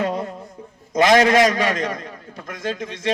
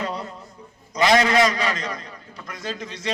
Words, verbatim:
లాయర్గా ఉన్నాడు. ఇప్పుడు ప్రెసిడెంట్ విజయ్